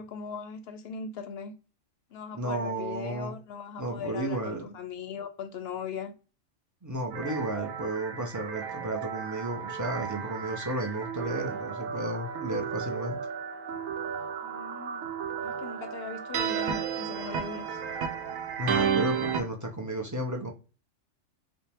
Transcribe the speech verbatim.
¿cómo vas a estar sin internet? No vas a poder ver videos, No, no vas a no, poder pero hablar con tus igual, amigos, con tu novia. no, pero igual puedo pasar rato, rato conmigo, o sea, tiempo conmigo solo, a mí me gusta leer, entonces puedo leer fácilmente. Mm, es que nunca te había visto leyendo, pensé que no leías. Ajá, pero porque no estás conmigo siempre, con...